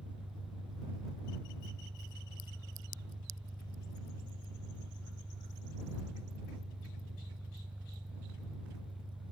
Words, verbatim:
(no speech)